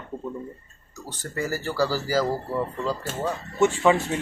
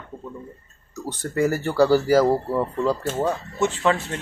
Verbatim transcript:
आपको बोलूँगा। तो उससे पहले जो कागज़ दिया वो फॉलो अप क्या हुआ? कुछ फंड्स मिले